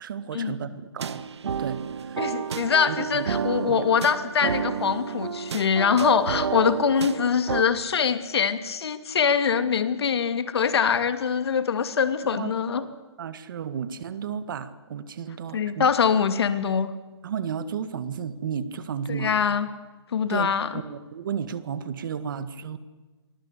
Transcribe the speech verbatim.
生活成本很高。对，你知道，其实我我我当时在那个黄浦区，然后我的工资是税前七千人民币，你可想而知这个怎么生存呢？啊，是五千多吧，五千多。对，到手五千多。然后你要租房子，你租房子吗？对呀，租的啊。如果你住黄浦区的话，租